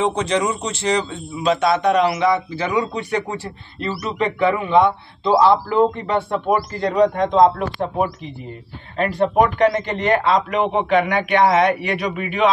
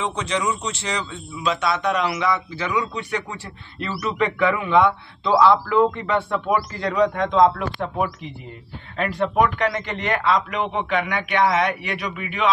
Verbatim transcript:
को जरूर कुछ बताता रहूँगा, ज़रूर कुछ से कुछ यूट्यूब पे करूँगा। तो आप लोगों की बस सपोर्ट की ज़रूरत है, तो आप लोग सपोर्ट कीजिए। एंड सपोर्ट करने के लिए आप लोगों को करना क्या है, ये जो वीडियो